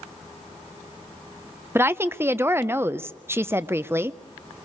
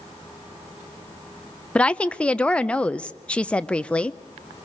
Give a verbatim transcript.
But I think Theodora knows, she said briefly.